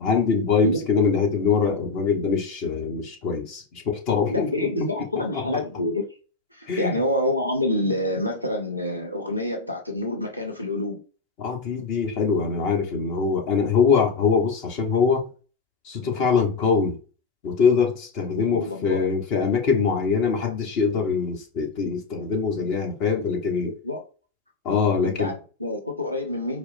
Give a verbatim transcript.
عندي الفايبس كده من ناحيه ان هو الراجل ده مش مش كويس، مش محترم. يعني هو هو عامل مثلا اغنيه بتاعت النور مكانه في القلوب. اه دي دي حلوه، انا عارف ان هو انا هو هو بص، عشان هو صوته فعلا قوي وتقدر تستخدمه في في اماكن معينه ما حدش يقدر يست- يستخدمه زيها، فاهم؟ لكن اه لكن صوته قريب من مين؟